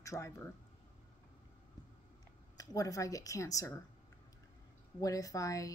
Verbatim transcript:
driver? What if I get cancer? What if I